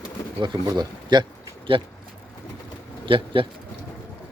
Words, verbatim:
Bakın burada. Gel. Gel. Gel gel.